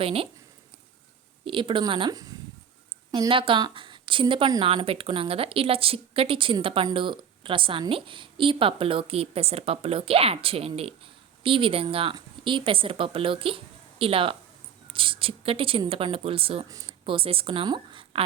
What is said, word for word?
ఉడికిపోయినాయి. ఇప్పుడు మనం ఇందాక చింతపండు నానబెట్టుకున్నాం కదా, ఇలా చిక్కటి చింతపండు రసాన్ని ఈ పప్పులోకి పెసరపప్పులోకి యాడ్ చేయండి. ఈ విధంగా ఈ పెసరపప్పులోకి ఇలా చిక్కటి చింతపండు పులుసు పోసేసుకున్నాము.